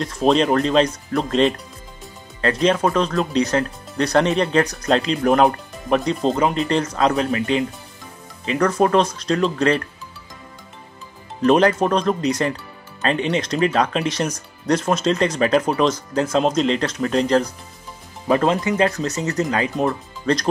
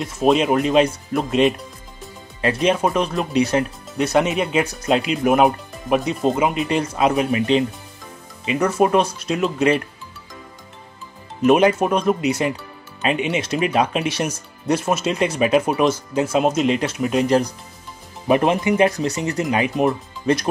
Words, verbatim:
This four year old device look great. H D R photos look decent. The sun area gets slightly blown out, but the foreground details are well maintained. Indoor photos still look great. Low light photos look decent, and in extremely dark conditions, this phone still takes better photos than some of the latest mid-rangers. But one thing that's missing is the night mode, which could